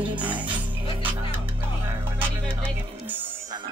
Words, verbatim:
Ready, birthday?